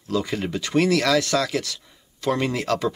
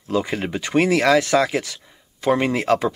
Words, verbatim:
located between the eye sockets, forming the upper